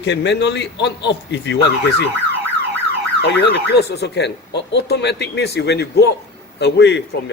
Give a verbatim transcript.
Can manually on off if you want, you can see. Or you want to close also can. Or automatic means when you go away from your